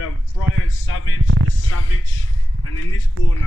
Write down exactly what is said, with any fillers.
Brian Savage, the Savage, and in this corner